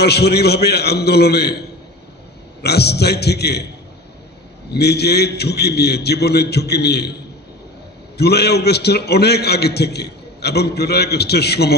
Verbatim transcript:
সরাসরিভাবে আন্দোলনে রাস্তায় থেকে নিজের ঝুঁকি নিয়ে জীবনের ঝুঁকি নিয়ে জুলাই আগস্টের অনেক আগে থেকে এবং জুলাই আগস্টের সময়